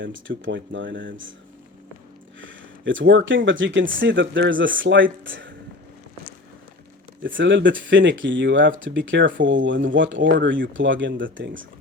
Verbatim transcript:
amps, two point nine amps. It's working, but you can see that there is a slight... It's a little bit finicky. You have to be careful in what order you plug in the things.